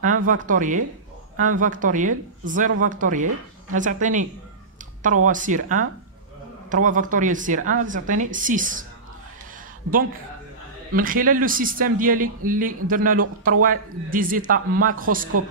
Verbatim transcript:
واحد فاكتوريال واحد فاكتوريال صفر فاكتوريال غتعطيني ثلاثة سير واحد ثلاثة فاكتوريال سير واحد غتعطيني ستة. دونك من خلال لو سيستيم ديالي اللي درنا له ثلاثة دي زيتا ماكروسكوب